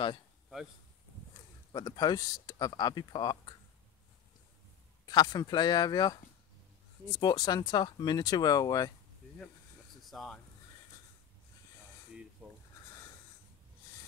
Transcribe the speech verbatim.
So, post. We're at the post of Abbey Park. Cafe play area, mm. sports centre, miniature railway. Yep, that's a sign. Oh, beautiful.